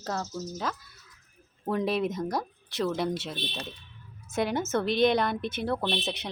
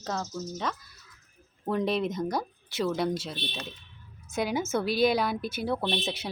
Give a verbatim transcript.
కాకుండా ఉండే విధంగా చూడడం జరుగుతుంది. సరేనా? సో వీడియో ఎలా అనిపించిందో కామెంట్ సెక్షన్